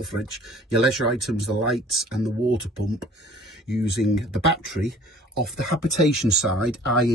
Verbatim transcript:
fridge, your leisure items, the lights and the water pump, using the battery off the habitation side, that is